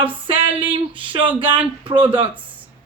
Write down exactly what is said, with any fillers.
of selling Shogun products.